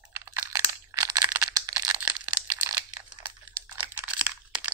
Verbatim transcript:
(no speech)